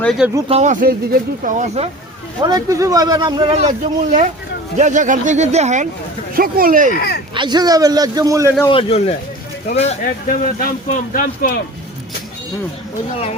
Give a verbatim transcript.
এই যে জুতাও আছে, এইদিকে জুতাও আছে, অনেক কিছু পাবেন আপনারা ন্যায্য মূল্যে। যে যেখান থেকে দেখেন সকলেই আইসে যাবেন ন্যায্য মূল্যে নেওয়ার জন্য। তবে একদম দাম কম, দাম কম। হুম।